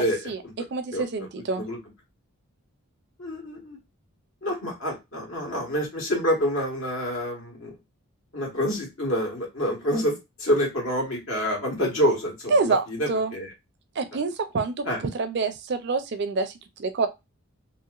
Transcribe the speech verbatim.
Eh Sì, e come ti sei sentito? Mhmm, norma no, no, no, mi è mi è sembrata una una mhmm, una transi una una una transazione economica vantaggiosa insomma alla fine Esatto. perché Eh, pensa quanto eh. potrebbe esserlo se vendessi tutte le co